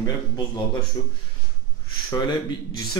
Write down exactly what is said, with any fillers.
Buzdolabı da şu. Şöyle bir cisim